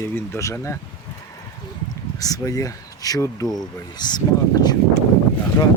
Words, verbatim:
Він дожене своє чудовий смак, чудовий виноград.